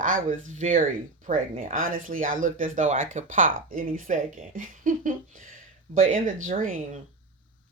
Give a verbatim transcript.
I was very pregnant. Honestly, I looked as though I could pop any second. But in the dream,